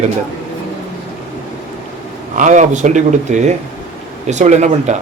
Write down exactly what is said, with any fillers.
இருந்தது. ஆகாபு சொல்லி கொடுத்து எசபேல் என்ன பண்ணிட்டா,